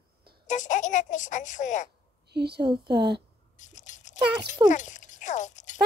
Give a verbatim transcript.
Das erinnert mich an früher. She's over. That's from...